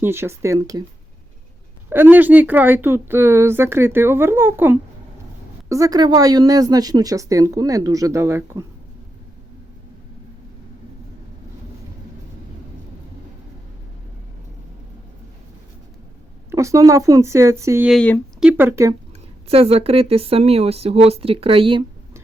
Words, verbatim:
частинки. Нижній край тут закритий оверлоком. Закриваю незначну частинку, не дуже далеко. Основна функція цієї кіперки – це закрити самі ось гострі краї